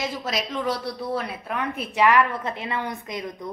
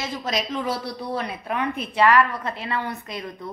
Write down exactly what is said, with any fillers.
stage ઉપર એકલું રોતું હતું અને ત્રણ થી ચાર વખત એનાઉન્સ કર્યું હતું